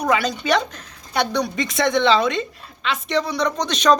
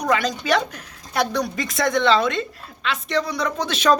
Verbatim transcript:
Running pair একদম big সাইজের লাহোরি। আজকে বন্ধুরা প্রতি সব